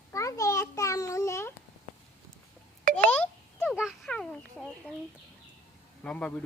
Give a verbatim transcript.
Cadê essa mulher? Eita, garrafa. Lomba